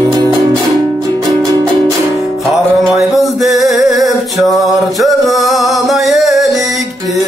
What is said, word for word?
Қармайбыз деп чарчыған